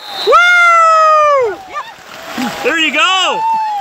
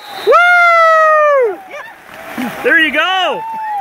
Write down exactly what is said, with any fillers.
Woo! There you go!